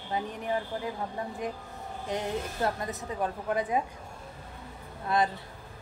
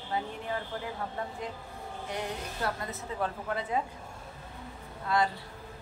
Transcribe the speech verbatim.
বানিয়ে নেওয়ার পরে ভাবলাম যে একটু আপনাদের সাথে গল্প করা যাক। আর